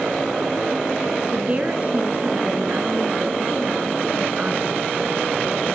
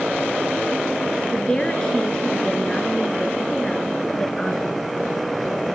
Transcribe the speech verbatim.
The bear seems to have been not only particular, but honest.